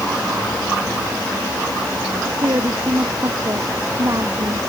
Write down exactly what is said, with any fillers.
Fiori sono state nabili.